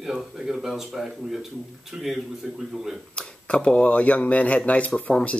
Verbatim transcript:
you know, they got to bounce back, and we got two two games we think we can win. A couple uh, young men had nice performances